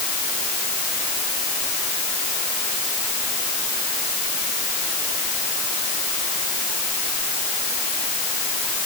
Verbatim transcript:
(no speech)